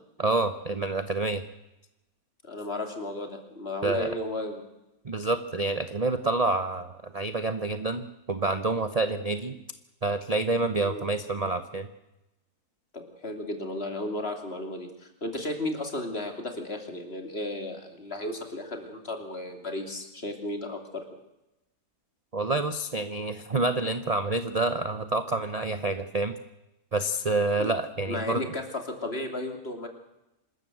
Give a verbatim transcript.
اه من الأكاديمية. انا ما اعرفش الموضوع ده معمول يعني ده هو. بالظبط، يعني الأكاديمية بتطلع لعيبة جامدة جدا وبيبقى عندهم وفاء للنادي، فتلاقيه دايما بيبقى مم. متميز في الملعب، فاهم. طب حلو جدا والله، انا اول مره اعرف المعلومه دي. طب انت شايف مين اصلا اللي هياخدها في الاخر يعني، آه، اللي هيوصل في الاخر الانتر وباريس، شايف مين اكتر؟ والله بص يعني بعد اللي انتر عملته ده هتوقع منها أي حاجة، فاهم. بس آه، مم. لا يعني مع ان برضه. الكفه في الطبيعي بقى يرضوا